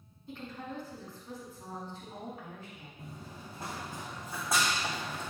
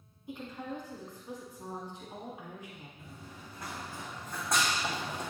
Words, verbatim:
He composed his exquisite songs to all Irish men.